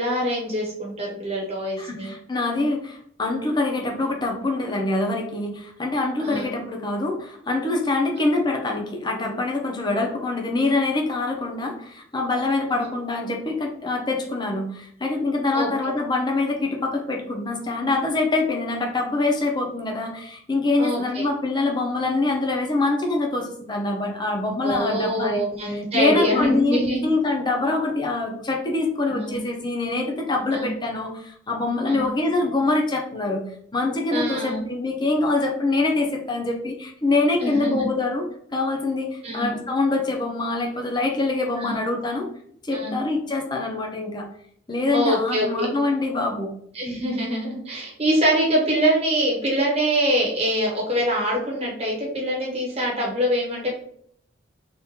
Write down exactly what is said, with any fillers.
ఎలా అరేంజ్ చేసుకుంటారు పిల్లల టాయ్స్‌ని? నాది అంట్లు కడిగేటప్పుడు ఒక టబ్బుండేదండి అదివరకి. అంటే అంట్లు ఆ! కడిగేటప్పుడు కాదు, అంట్లు స్టాండ్ కింద పెడతానికి. ఆ టబ్బనేది కొంచెం వెడల్పుగా ఉండేది. నీరనేది కారకుండా ఆహ్, బల్ల మీద పడకుండా అని చెప్పి కట్ ఆహ్, తెచ్చుకున్నాను. అయితే ఇంక తర్వాత ఓకే. తర్వాత బండ మీదకి ఇటు పక్కకు పెట్టుకుంటున్నా స్టాండ్. అంతా సెట్ అయిపోయింది. నాకు ఆ టబ్బు వేస్ట్ అయిపోతుంది గదా! ఇంకేం చేస్తదంటే ఓకే. మా పిల్లల బొమ్మలన్నీ అందులో వేసి మంచం కింద తోసేస్తదన్న బ ఆ బొమ్మల డబ్బాని. ఓహ్! మంచి ఐడియా లేదనుకోండి అండి. ఇంకా డబరా ఒకటి ఆహ్, చట్టి తీసుకొని ఆ! వచ్చేసేసి నేనేదైతే టబ్‌లో ఆ! పెట్టానో ఆ బొమ్మలన్నీ ఆ! ఒకేసారి గుమ్మరిచ్చేత్తన్నారు. మంచం కింద ఆ! తోసేత్తే మీకేం కావాలో చెప్పండి నేనే తీసిత్తా అని చెప్పి, నేనే కిందకి వంగుతాను. కావాల్సింది ఆహ్, హ్మ్. సౌండొచ్చే బొమ్మ, లేకపోతే లైట్‌లెలిగే బొమ్మ అని ఆ! అడుగుతాను. ఆ! చెప్తారు, ఇచ్చేస్తాననమాట ఇంకా. లేదంటే ఓకే. ఓకే. ఆగమాగమండి బాబు. ఈసారి ఇక పిల్లల్ని పిల్లల్నే ఏ ఒకవేళ ఆడుకున్నట్టయితే పిల్లల్ని తీసి ఆ టబ్‌లో వేయమంటే